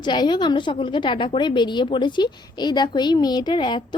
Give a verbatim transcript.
যাই হোক আমরা সকলকে টাটা করে বেরিয়ে পড়েছি। এই দেখো এই মেয়েটার এত